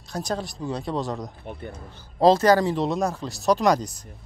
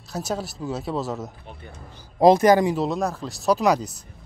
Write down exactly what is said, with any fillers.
Qancha qilishdi bugun aka bozorda? olti yarim. olti yarim ming dollar narx qilishdi. Sotmadingiz?